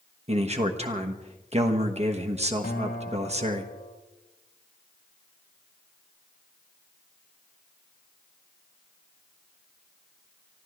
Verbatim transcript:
In a short time, Gelimer gave himself up to Belisari.